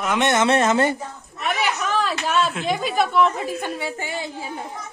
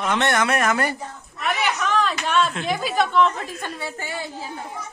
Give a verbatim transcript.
हमें हमें हमें अरे हाँ यार, ये भी तो कंपटीशन में थे ये लोग।